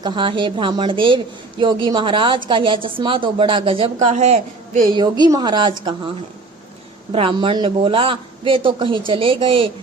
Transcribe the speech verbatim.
कहा, हे ब्राह्मण देव, योगी महाराज का यह चश्मा तो बड़ा गजब का है, वे योगी महाराज कहाँ हैं? ब्राह्मण ने बोला, वे तो कहीं चले गए।